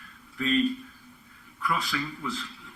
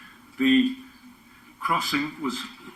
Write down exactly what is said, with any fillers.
The crossing was